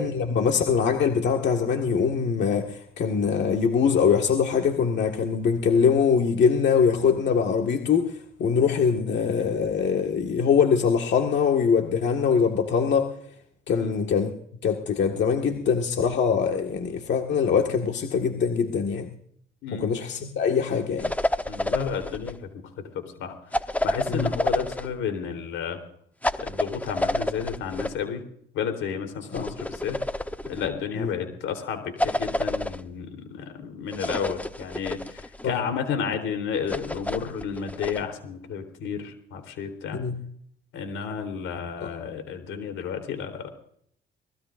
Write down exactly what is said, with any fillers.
لما مثلا العجل بتاعه بتاع زمان يقوم آه، كان آه، يبوظ او يحصل له حاجه، كنا كان بنكلمه ويجي لنا وياخدنا بعربيته ونروح ن- آه، هو اللي يصلحها لنا ويوديها لنا ويظبطها لنا. كان كان كانت كانت زمان جدا الصراحه، يعني فعلا الاوقات كانت بسيطه جدا جدا يعني. ما مم. كناش حاسين باي حاجه يعني. لا لا، الدنيا كانت مختلفة بصراحة. بحس إن هو ده بسبب إن ال- الضغوط عامة زادت على الناس قوي. بلد زي مثلا في مصر بالذات، لا الدنيا مم. بقت أصعب بكتير جدا من الأول يعني. كان صح. عامة عادي إن الأمور المادية أحسن من كده بكتير، معرفش إيه بتاع. مم. إنما ال- صح. الدنيا دلوقتي لا.